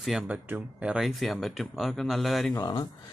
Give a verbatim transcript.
ചെയ്യാൻ പറ്റും, എറൈസ് ചെയ്യാൻ പറ്റും. അതൊക്കെ നല്ല കാര്യങ്ങളാണ്.